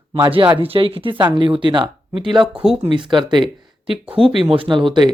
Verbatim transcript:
माझी आधीची आई किती चांगली होती ना, मी तिला खूप मिस करते. ती खूप इमोशनल होते.